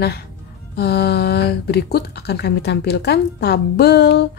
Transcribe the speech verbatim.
Nah, uh, berikut akan kami tampilkan tabel